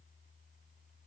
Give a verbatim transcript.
(no speech)